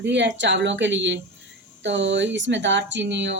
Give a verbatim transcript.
दी है चावलों के लिए। तो इसमें दालचीनी